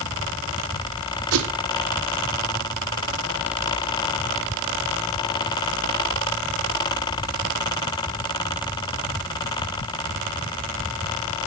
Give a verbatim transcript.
(no speech)